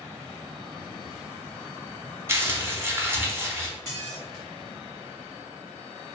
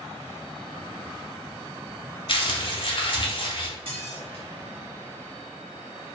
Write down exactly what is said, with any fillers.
(no speech)